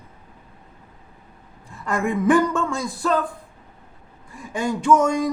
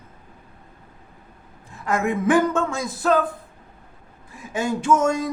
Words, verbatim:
I remember myself enjoying